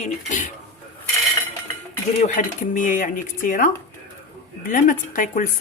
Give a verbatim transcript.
ديري واحد الكميه يعني كثيره بلا ما تبقاي كل